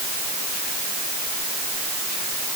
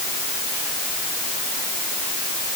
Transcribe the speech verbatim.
(no speech)